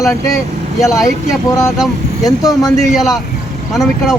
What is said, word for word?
అంటే ఇలా ఐక్య పోరాటం ఎంతో మంది ఇలా మనం ఇక్కడ